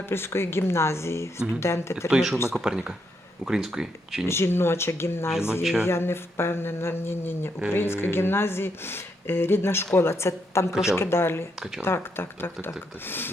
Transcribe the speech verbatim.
Тернопільської гімназії, студенти. Угу. Хто йшов на Коперніка? Української чи ні? Жіноча гімназія, Жіноча... я не впевнена. Ні-ні-ні. Української е... гімназії, рідна школа, це там Качали. Трошки далі. Так, так, так, так, так, так. так.